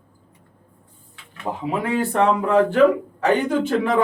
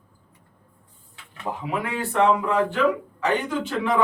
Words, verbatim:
బహమనీ సామ్రాజ్యం ఐదు చిన్న